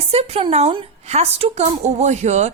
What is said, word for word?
possessive pronoun has to come over here